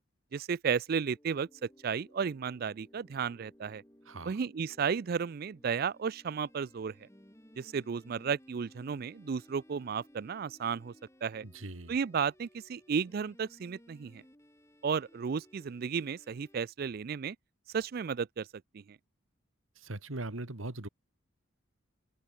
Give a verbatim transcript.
जिससे फैसले लेते वक्त सच्चाई और ईमानदारी का ध्यान रहता है। हाँ। वहीं ईसाई धर्म में दया और क्षमा पर जोर है, जिससे रोजमर्रा की उलझनों में दूसरों को माफ करना आसान हो सकता है। तो जी। ये बातें किसी एक धर्म तक सीमित नहीं हैं और रोज की जिंदगी में सही फैसले लेने में सच में मदद कर सकती हैं। सच में आपने तो बहुत